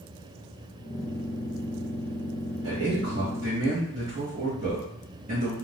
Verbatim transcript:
At eight o'clock they manned the twelfth oared boat, and the